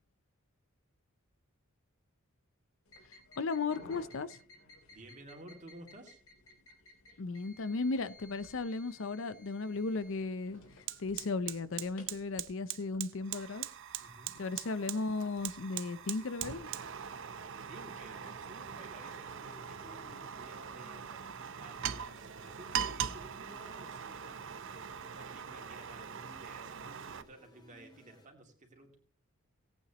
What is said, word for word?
Hola amor, ¿cómo estás? Bien, bien, amor, ¿tú cómo estás? Bien, también, mira, ¿te parece hablemos ahora de una película que te hice obligatoriamente ver a ti hace un tiempo atrás? ¿Te Ujú. parece hablemos de Tinkerbell? Tinkerbell, sí, me parece perfecto. Yo también eh, estaba pensando justamente lo mismo, por si una película que era para niñas, incluso encontrar la película de Peter Pan, no sé qué te pregunto.